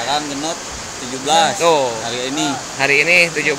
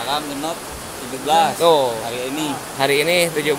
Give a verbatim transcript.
Kan genep tujuh belas. Tuh. Hari ini. Hari ini tujuh belas.